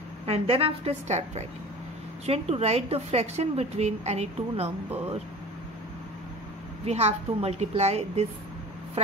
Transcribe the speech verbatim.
and then after start writing. So to write the fraction between any two numbers, we have to multiply this